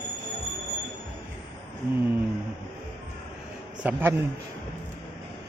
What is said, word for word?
อืมสัมพันธ์